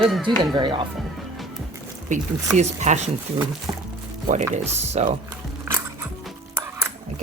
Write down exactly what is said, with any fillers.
doesn't do them very often. But you can see his passion through what it is, so